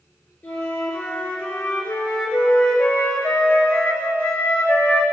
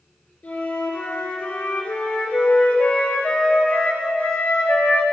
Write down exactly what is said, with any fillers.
(no speech)